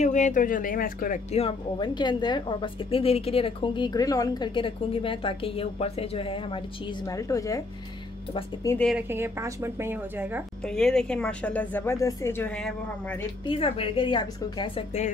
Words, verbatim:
हो गए तो जो नहीं मैं इसको रखती हूँ अब ओवन के अंदर और बस इतनी देरी के लिए रखूँगी। ग्रिल ऑन करके रखूँगी मैं ताकि ये ऊपर से जो है हमारी चीज़ मेल्ट हो जाए। तो बस इतनी देर रखेंगे, पाँच मिनट में ये हो जाएगा। तो ये देखें माशाल्लाह ज़बरदस्त से जो है वो हमारे पिज़्ज़ा बर्गर या आप इसको कह सकते हैं